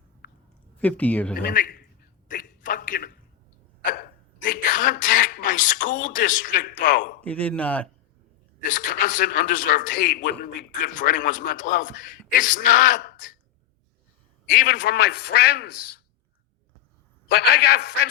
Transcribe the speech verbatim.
Fifty years ago. I mean, they, they fucking, uh, they contact my school district, Bo. They did not. This constant undeserved hate wouldn't be good for anyone's mental health. It's not. Even from my friends. Like, I got friends